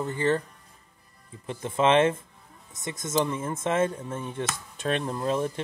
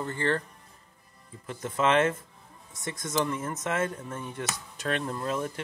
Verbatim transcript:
over here. You put the five sixes on the inside, and then you just turn them relative.